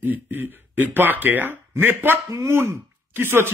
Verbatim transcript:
et, et, et parquet, n'importe moun qui sorti